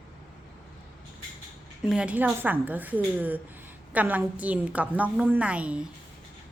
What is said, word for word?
เนื้อที่เราสั่งก็คือกำลังกินกรอบนอกนุ่มใน